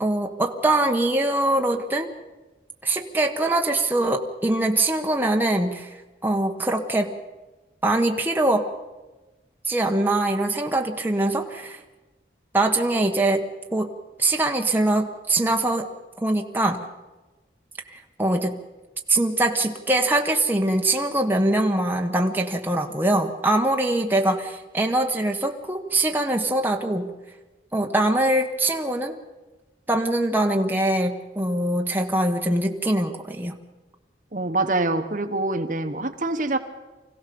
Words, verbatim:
어, 어떤 이유로든 쉽게 끊어질 수 있는 친구면은, 어, 그렇게 많이 필요 없지 않나, 이런 생각이 들면서, 나중에 이제, 보- 시간이 질러, 지나서 보니까, 어, 이제, 진짜 깊게 사귈 수 있는 친구 몇 명만 남게 되더라고요. 아무리 내가 에너지를 쏟고, 시간을 쏟아도, 어, 남을 친구는 남는다는 게, 어, 제가 요즘 느끼는 거예요. 어, 맞아요. 그리고 이제 뭐 학창 시절